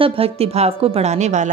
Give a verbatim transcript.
सब भक्ति भाव को बढ़ाने वाला